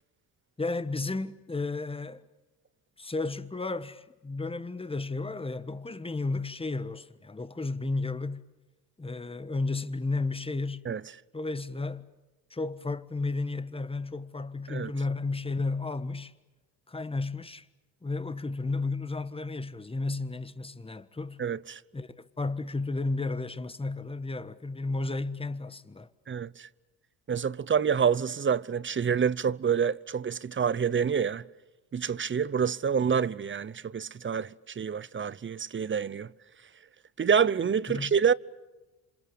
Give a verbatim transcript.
Yani bizim e, Selçuklular döneminde de şey var da ya dokuz bin yıllık şehir dostum. Yani dokuz bin yıllık e, öncesi bilinen bir şehir. Evet. Dolayısıyla çok farklı medeniyetlerden, çok farklı Evet. kültürlerden bir şeyler almış, kaynaşmış ve o kültürün de bugün uzantılarını yaşıyoruz. Yemesinden, içmesinden tut, Evet. e, farklı kültürlerin bir arada yaşamasına kadar Diyarbakır bir mozaik kent aslında. Evet. Mezopotamya havzası zaten hep şehirleri çok böyle çok eski tarihe dayanıyor ya. Birçok şehir. Burası da onlar gibi yani. Çok eski tarih şeyi var. Tarihi eskiye dayanıyor. Bir daha bir ünlü Türk şeyler.